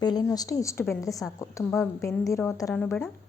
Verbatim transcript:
ಬೇಳೆನೂ ಅಷ್ಟೇ ಇಷ್ಟು ಬೆಂದರೆ ಸಾಕು, ತುಂಬ ಬೆಂದಿರೋ ಥರನೂ ಬೇಡ,